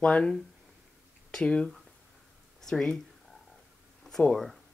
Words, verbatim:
One, two, three, four.